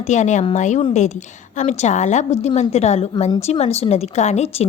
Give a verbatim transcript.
అనే అమ్మాయి ఉండేది. ఆమె చాలా బుద్ధిమంతురాలు, మంచి మనసున్నది. కానీ చిన్న